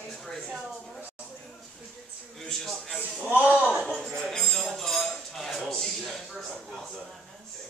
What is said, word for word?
It's crazy. It was just M, oh, M double dot times. Oh, yeah.